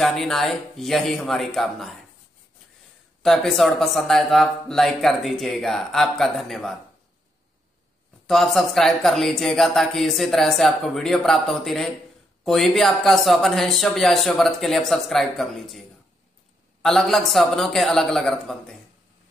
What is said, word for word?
Janine आए, यही हमारी कामना है। तो एपिसोड पसंद आए तो आप लाइक कर दीजिएगा, आपका धन्यवाद। तो आप सब्सक्राइब कर लीजिएगा ताकि इसी तरह से आपको वीडियो प्राप्त होती रहे। कोई भी आपका स्वप्न है शुभ या शुभ अर्थ के लिए आप सब्सक्राइब कर लीजिएगा। अलग अलग स्वप्नों के अलग अलग अर्थ बनते हैं।